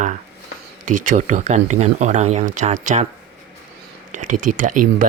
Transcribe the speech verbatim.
dijodohkan dengan orang yang cacat, jadi tidak imbang.